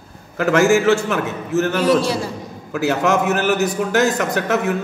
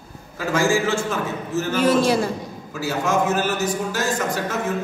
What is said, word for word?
కాబట్టి y దేంట్లో వచ్చింది మనకి యూనియన్ లో వచ్చింది. బట్ f ఆఫ్ యూనియన్ లో తీసుకుంటే సబ్సెట్ ఆఫ్ యూనియన్